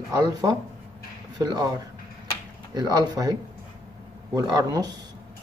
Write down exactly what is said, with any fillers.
الألفا في الآر، الألفا اهي والآر نص